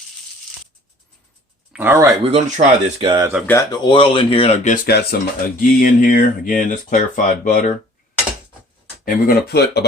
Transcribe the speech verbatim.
All right, we're going to try this, guys. I've got the oil in here, and I've just got some uh, ghee in here. Again, this clarified butter. And we're going to put about